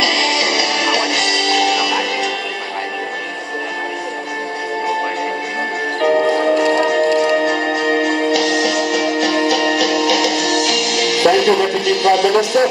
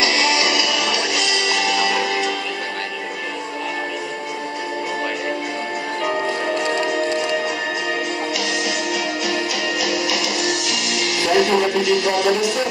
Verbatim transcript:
Thank you, Deputy Prime Minister.